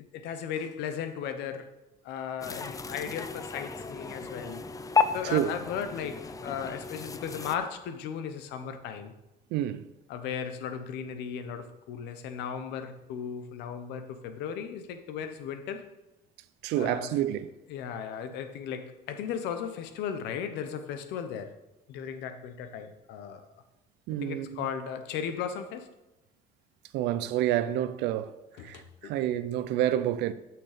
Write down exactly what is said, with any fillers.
It has a very pleasant weather, uh, ideal for sightseeing as well. So I- I've True. heard like, uh, especially because March to June is a summer time, Mm. uh, where it's a lot of greenery and a lot of coolness, and November to November to February is like the where it's winter. True, Uh, absolutely. yeah, yeah, I, I think like I think there's also a festival, right? There's a festival there during that winter time. Uh, I think it's Mm. called uh, Cherry Blossom Fest. Oh, I'm sorry, I'm not. Uh, I'm not aware about it.